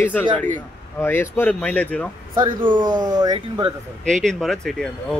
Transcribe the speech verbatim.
Diesel ಗಾಡಿ ಎಷ್ಟು ಬರುತ್ತೆ ಮೈಲೇಜ್ ಇದು ಸರ್? ಇದು ಹದಿನೆಂಟು ಬರುತ್ತೆ ಸರ್. ಹದಿನೆಂಟು ಬರುತ್ತೆ ಸಿಟಿ ಅಂದ್ರೆ.